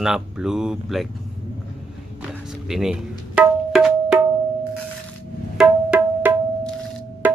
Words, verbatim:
warna blue black. Ya, seperti ini.